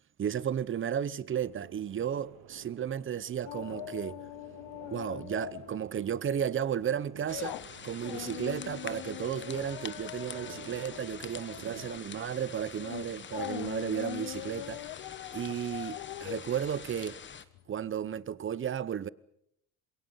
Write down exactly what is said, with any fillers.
Y esa fue mi primera bicicleta y yo simplemente decía como que, wow, ya, como que yo quería ya volver a mi casa con mi bicicleta para que todos vieran que yo tenía una bicicleta, yo quería mostrársela a mi madre para que, madre, para que mi madre viera mi bicicleta. Y recuerdo que cuando me tocó ya volver